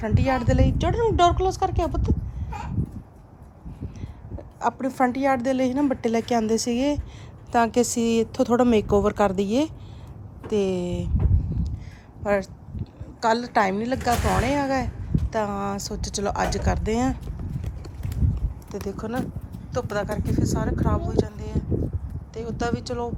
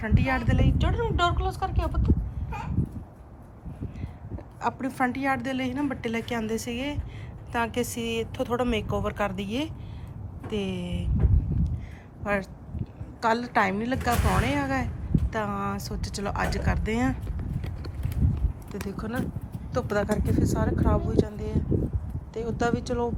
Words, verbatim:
Front yard ਦੇ ਲਈ ਜਿਹੜਾ ਡੋਰ ਕਲੋਜ਼ ਕਰਕੇ ਆ ਪੁੱਤ ਆਪਣੇ ਫਰੰਟ ਯਾਰਡ ਦੇ ਲਈ ਨਾ ਬੱਟੇ ਲੈ ਕੇ ਆਉਂਦੇ ਸੀਗੇ ਤਾਂ ਕਿ ਅਸੀਂ ਇੱਥੋਂ ਥੋੜ੍ਹਾ ਮੇਕਓਵਰ ਕਰ ਦਈਏ ਅਤੇ ਪਰ ਕੱਲ੍ਹ ਟਾਈਮ ਨਹੀਂ ਲੱਗਾ ਪ੍ਰਾਹੁਣੇ ਆ ਗਏ ਤਾਂ ਸੋਚੋ ਚਲੋ ਅੱਜ ਕਰਦੇ ਹਾਂ। ਅਤੇ ਦੇਖੋ ਨਾ ਧੁੱਪ ਦਾ ਕਰਕੇ ਫਿਰ ਸਾਰੇ ਖ਼ਰਾਬ ਹੋ ਜਾਂਦੇ ਆ ਅਤੇ ਉੱਦਾਂ ਵੀ ਚਲੋ